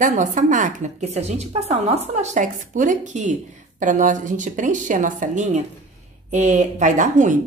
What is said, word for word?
da nossa máquina, porque se a gente passar o nosso Elastex por aqui, para nós a gente preencher a nossa linha, é, vai dar ruim.